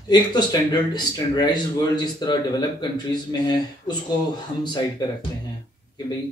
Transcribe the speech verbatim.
एक तो standard standardised world जिस तरह डेवलप कंट्रीज में है उसको हम साइड पे रखते हैं कि भाई